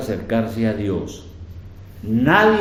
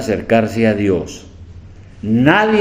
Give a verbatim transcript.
acercarse a Dios. Nadie